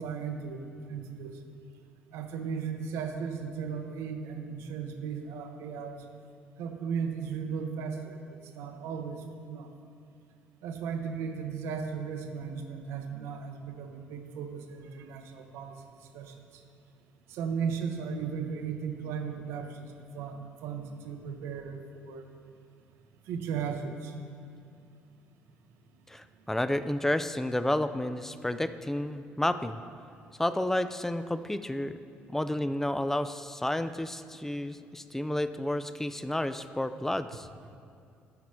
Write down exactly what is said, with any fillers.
flying into, entities. After major disasters, internal aid and insurance-based uh, payouts help communities rebuild faster, but it's not always enough. That's why integrated disaster risk management has, now, has become a big focus in international policy discussions. Some nations are even creating climate adaptation fund- funds to prepare for future hazards. Another interesting development is predicting mapping. Satellites and computer modeling now allows scientists to stimulate worst case scenarios for floods,